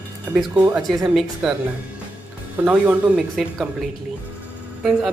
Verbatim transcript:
अब इसको अच्छे से मिक्स करना है। So now you want to mix it completely. Friends